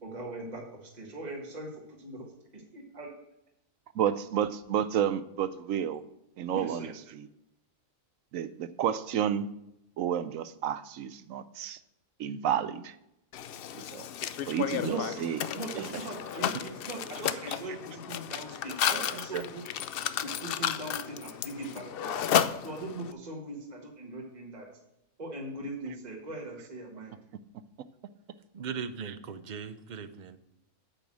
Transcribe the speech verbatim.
we'll go in back upstage. Oh, I'm sorry for putting those things. But but but um but Will, in all yes, honesty, yes. the the question O M just asked you is not invalid. three twenty out of five. So I don't know, for some reason I don't enjoy doing that. O M, good evening, sir. Go ahead and say your mind. Good evening, Coach J. Good evening.